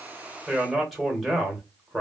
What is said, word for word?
"They are not torn down!" cried M.